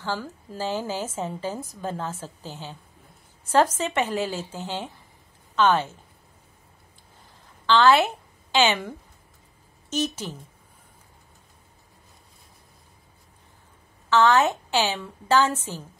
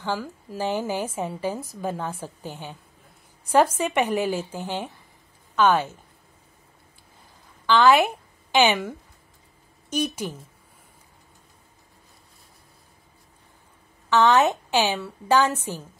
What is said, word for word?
हम नए नए सेंटेंस बना सकते हैं। सबसे पहले लेते हैं I. I am eating. I am dancing.